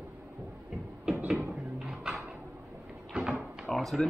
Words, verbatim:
Onto the